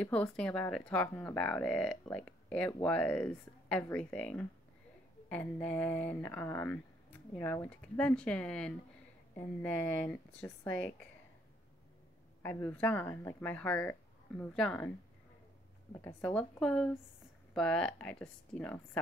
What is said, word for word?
posting about it, talking about it, like it was everything. And then, um, you know, I went to convention, and then it's just like, I moved on, like my heart moved on. Like I still love clothes, but I just, you know,